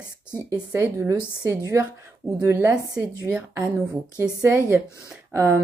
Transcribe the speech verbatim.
qui essaye de le séduire ou de la séduire à nouveau, qui essaye euh,